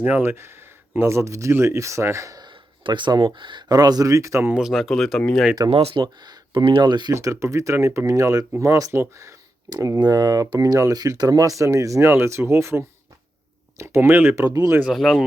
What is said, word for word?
Зняли, назад вділи і все. Так само раз в рік, там можна, коли там міняєте масло, поміняли фільтр повітряний, поміняли масло, поміняли фільтр масляний, зняли цю гофру, помили, продули, заглянули.